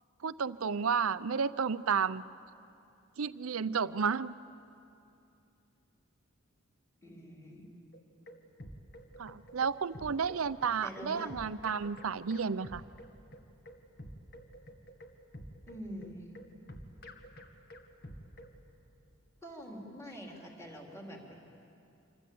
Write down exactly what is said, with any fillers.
พูดตรงๆว่าไม่ได้ตรงตามที่เรียนจบมาค่ะแล้วคุณปูนได้เรียนตามแต่โดยได้มากทำงานตามสายที่เรียนไหมคะอืมก็ไม่อะค่ะแต่เราก็แบบ